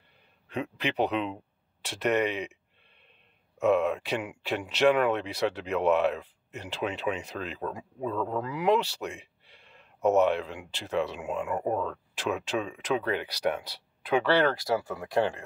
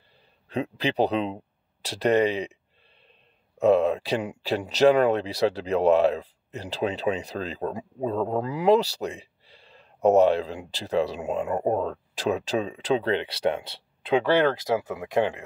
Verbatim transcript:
who, people who today uh, can can generally be said to be alive in twenty twenty-three were were, were mostly alive in two thousand one, or, or to a to to a great extent, to a greater extent than the Kennedys.